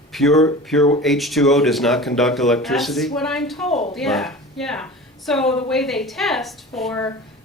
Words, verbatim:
Pure, pure H two O does not conduct electricity? That's what I'm told, yeah, wow. yeah. So the way they test for